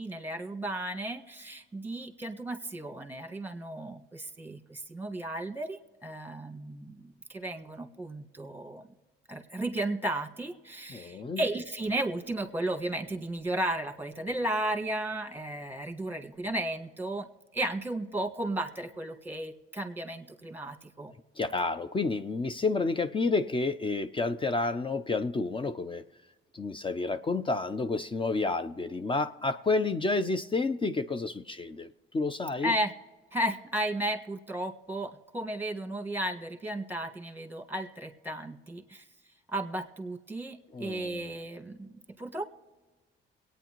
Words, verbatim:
nelle aree urbane di piantumazione. Arrivano questi questi nuovi alberi, ehm, che vengono appunto r ripiantati e Mh. il fine ultimo è quello ovviamente di migliorare la qualità dell'aria, ehm, ridurre l'inquinamento e anche un po' combattere quello che è il cambiamento climatico. Chiaro, quindi mi sembra di capire che, ehm, pianteranno piantumano, come tu mi stavi raccontando, questi nuovi alberi, ma a quelli già esistenti che cosa succede? Tu lo sai? Eh, eh, ahimè purtroppo, come vedo nuovi alberi piantati, ne vedo altrettanti abbattuti, Mh. ehm, e purtro